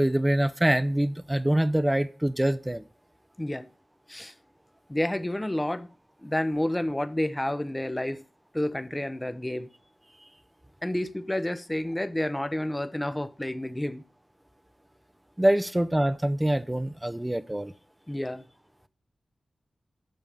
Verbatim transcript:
when a fan, we d- uh, don't have the right to judge them. Yeah, they have given a lot than more than what they have in their life to the country and the game. And these people are just saying that they are not even worth enough of playing the game. That is not, uh, something I don't agree at all. Yeah.